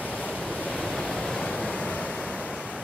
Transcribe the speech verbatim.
(no speech)